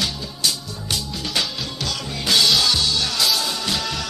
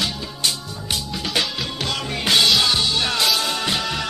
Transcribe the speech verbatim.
(no speech)